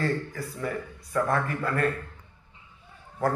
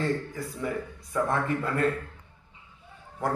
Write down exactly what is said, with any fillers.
इसमें सहभागी बने।